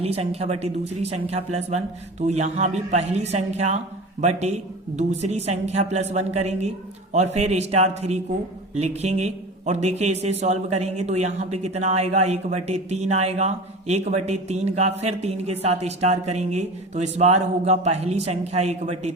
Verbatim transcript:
पहली संख्या बटे दूसरी संख्या प्लस वन, तो यहाँ भी पहली संख्या बटे दूसरी संख्या प्लस वन करेंगे और फिर स्टार थ्री को लिखेंगे और देखिए इसे सॉल्व करेंगे तो यहाँ पे कितना आएगा, एक बटे तीन आएगा। एक बटे तीन का फिर तीन के साथ स्टार करेंगे तो इस बार होगा पहली संख्या एक बटे